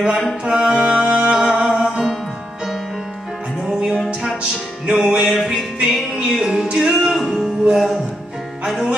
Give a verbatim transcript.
One palm, I know your touch, know everything you do well. I know